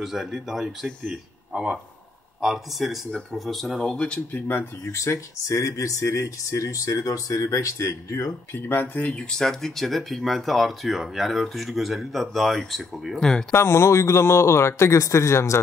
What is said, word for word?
özelliği daha yüksek değil. Ama Artı serisinde profesyonel olduğu için pigmenti yüksek. Seri bir, seri iki, seri üç, seri dört, seri beş diye gidiyor. Pigmenti yükselttikçe de pigmenti artıyor. Yani örtücülük özelliği de daha yüksek oluyor. Evet. Ben bunu uygulama olarak da göstereceğim zaten.